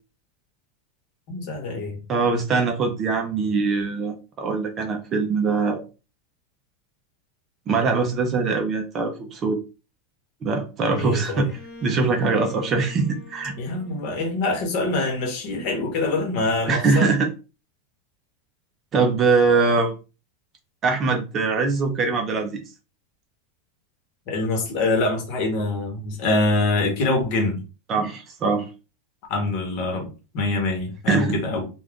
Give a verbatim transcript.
سهلة ايه؟ طب استنى خد يا عمي. اقول لك انا الفيلم ده. ما لا بس ده سهل قوي يعني تعرفه بسهولة. لا تعرفه ايه بسهولة. طيب؟ نشوف لك حاجة اصعب شوية. يا عم بقى إيه؟ لا، اخر سؤال ما نمشيه حلو كده بدل ما ما اخسر. طب آه، احمد عز وكريم عبد العزيز. المصل... آه لا، مستحيل ده. آه كده والجن. صح صح. الحمد لله رب، مية مية، حلو كده أوي.